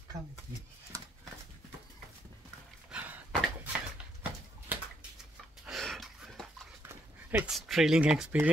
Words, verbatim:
Come with me. It's thrilling experience.